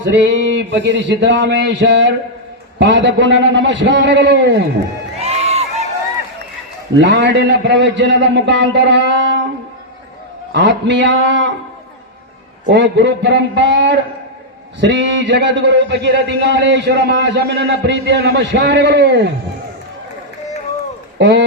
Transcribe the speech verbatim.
ಶ್ರೀ ಫಕೀರ್ ಸಿದ್ದರಾಮೇಶ್ವರ್ ಪಾದಕೊಂಡನ ನಮಸ್ಕಾರಗಳು. ನಾಡಿನ ಪ್ರವಚನದ ಮುಖಾಂತರ ಆತ್ಮೀಯ ಓ ಗುರು ಪರಂಪರ್ ಶ್ರೀ ಜಗದ್ಗುರು ಫಕೀರ ದಿಂಗಾಲೇಶ್ವರ ಮಹಾಸ್ವಾಮಿ ನನ್ನ ಪ್ರೀತಿಯ ನಮಸ್ಕಾರಗಳು. ಓ